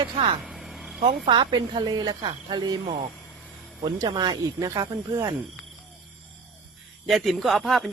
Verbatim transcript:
ค่ะท้องฟ้าเป็นทะเลแล้วค่ะทะเลหมอกฝนจะมาอีกนะคะเพื่อนๆยายติ๋มก็เอาภาพ